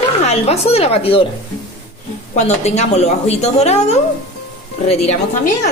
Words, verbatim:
al vaso de la batidora. Cuando tengamos los ajitos dorados, retiramos también